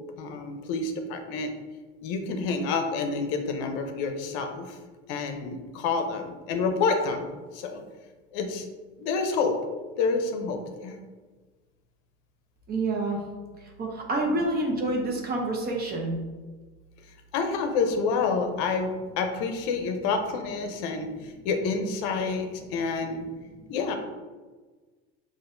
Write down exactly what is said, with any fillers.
um, police department, you can hang up and then get the number for yourself and call them and report them. So it's there's hope. There is some hope there. Yeah. Well, I really enjoyed this conversation. I have as well. I appreciate your thoughtfulness and your insight, and yeah,